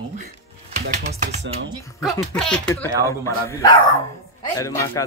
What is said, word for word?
Da construção. De concreto. É algo maravilhoso. Era uma casa